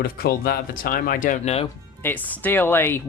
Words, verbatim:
would have called that at the time, I don't know. It's still a